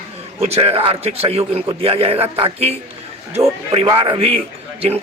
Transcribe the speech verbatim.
कुछ आर्थिक सहयोग इनको दिया जाएगा ताकि जो परिवार अभी जिन